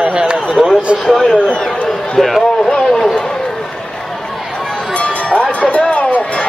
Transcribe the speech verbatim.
With the Schneider, the yeah. ball home. At the bell.